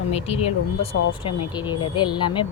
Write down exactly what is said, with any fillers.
Material ரொம்ப சாஃப்டாக material. அது எல்லாமே